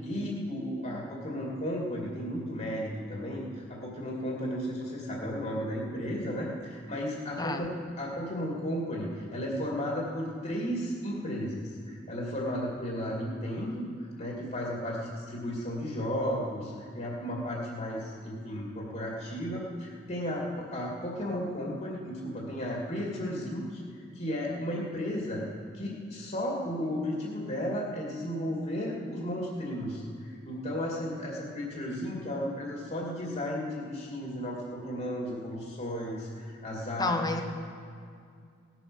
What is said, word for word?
E o, a Pokémon Company tem muito mérito também. A Pokémon Company, não sei se você sabe, é o nome da empresa, né? Mas a Ah, Pokémon, a Pokémon Company, ela é formada por três empresas. Ela é formada pela Nintendo, né, que faz a parte de distribuição de jogos, tem a- uma parte mais, enfim, corporativa. Tem a, a Pokémon Company, desculpa, tem a Creatures inc, que é uma empresa que só o, o objetivo dela é desenvolver os monstrinhos. Então, essa, essa Creatures inc é uma empresa só de design de bichinhos, de novos Pokémons, evoluções, as calma, artes. mas